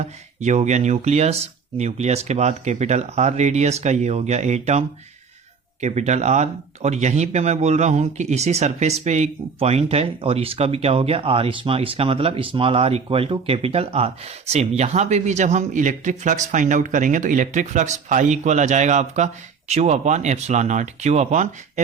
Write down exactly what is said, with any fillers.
ये हो गया न्यूक्लियस, न्यूक्लियस के बाद कैपिटल आर रेडियस का ये हो गया एटम, कैपिटल आर, और यहीं पे मैं बोल रहा हूँ कि इसी सरफेस पे एक पॉइंट है और इसका भी क्या हो गया आर, इसमा इसका मतलब small are equal to capital R. Same यहाँ पे भी जब हम इलेक्ट्रिक फ्लक्स फाइंड आउट करेंगे तो इलेक्ट्रिक फ्लक्स फाई इक्वल आ जाएगा आपका Q upon epsilon not, Q upon